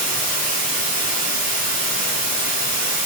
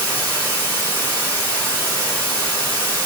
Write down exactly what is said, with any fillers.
(no speech)